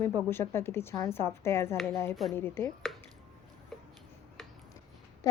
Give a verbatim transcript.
तुम्ही बघू शकता किती छान सॉफ्ट तयार झालेला आहे पनीर इथे।